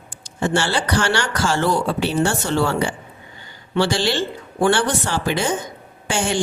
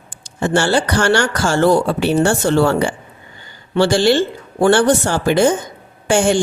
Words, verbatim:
அதனால் खाना खा लो அப்படின்னு தான் சொல்லுவாங்க. முதலில் உணவு சாப்பிடு, पहले